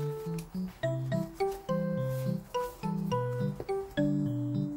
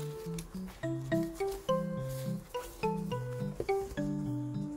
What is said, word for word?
(no speech)